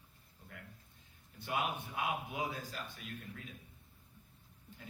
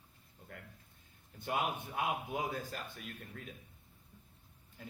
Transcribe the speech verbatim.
Okay? And so I'll, I'll blow this up so you can read it. And